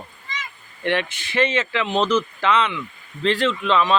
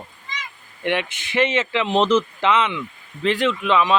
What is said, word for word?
এটা সেই একটা মধুর টান বেজে উঠলো আমার